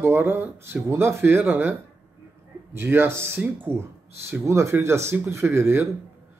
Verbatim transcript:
Agora, segunda-feira, né? Dia cinco, segunda-feira, dia cinco de fevereiro,